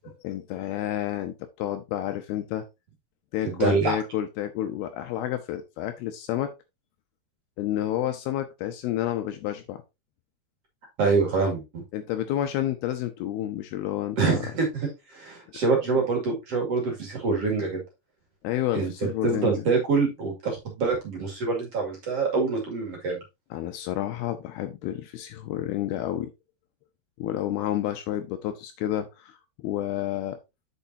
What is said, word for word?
انت ياه انت بتقعد بقى عارف انت تاكل تتدلع. تاكل تاكل واحلى حاجه في, في اكل السمك ان هو السمك تحس ان انا مش بشبع. ايوه فاهم. انت بتقوم عشان انت لازم تقوم مش اللي هو انت. شبه شبه برضه شبه برضه الفسيخ والرنجة كده. ايوه انت الفسيخ بتفضل والرنجة. تاكل وبتاخد بالك بالمصيبة اللي انت عملتها اول ما تقوم من مكانك. انا الصراحه بحب الفسيخ والرنجة قوي ولو معاهم بقى شويه بطاطس كده و...